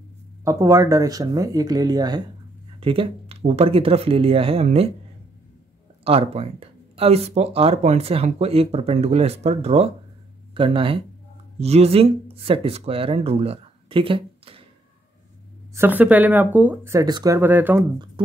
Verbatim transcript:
Upward direction में एक ले लिया है, ठीक है, ऊपर की तरफ ले लिया है हमने आर पॉइंट। अब इस आर पॉइंट से हमको एक परपेंडिकुलर इस पर ड्रॉ करना है using set square and ruler, ठीक है। सबसे पहले मैं आपको सेट स्क्वायर बता देता हूँ।